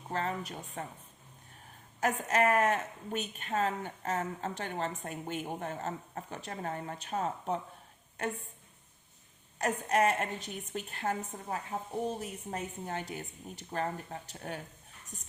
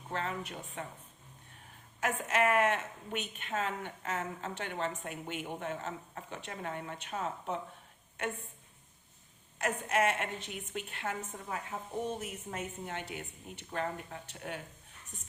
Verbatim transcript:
ground yourself. As air, we can, um, I don't know why I'm saying we, although I'm, I've got Gemini in my chart, but as as air energies, we can sort of like have all these amazing ideas, but we need to ground it back to earth. So